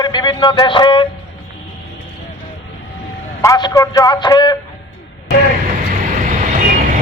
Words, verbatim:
বিভিন্ন দেশে ভাস্কর্য আছে।